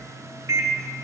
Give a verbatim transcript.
(no speech)